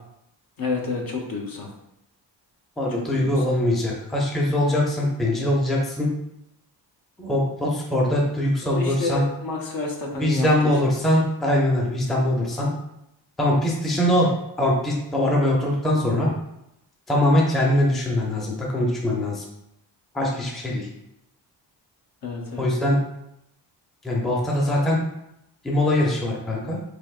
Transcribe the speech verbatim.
Evet evet, çok duygusal. Abi duygu olmayacak. Aşk gözü olacaksın, bencil olacaksın. O, o sporda duygusal olursan, İşte Max Verstappen'in vicdanlı yaptığı şey. olursan, aynen öyle vicdanlı olursan. Tamam pist dışında ol. Ama pist o arabaya oturduktan sonra tamamen kendini düşünmen lazım. Takımı düşünmen lazım. Aşk hiçbir şey değil. Evet O evet. yüzden yani bu hafta da zaten Imola yarışı var kanka.